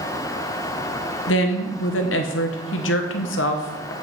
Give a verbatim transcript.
Then, with an effort, he jerked himself